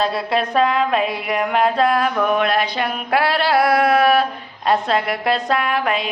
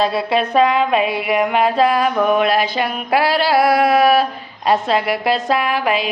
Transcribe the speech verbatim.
अग कसा बाई ग माझा भोळा शंकर, असा ग कसा बाई